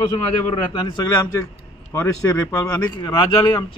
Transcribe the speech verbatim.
पासून माझ्याबरोबर राहतात आणि सगळे आमचे फॉरेस्टचे रेपाल अनेक राजाले आमचे